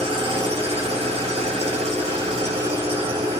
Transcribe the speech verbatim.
(no speech)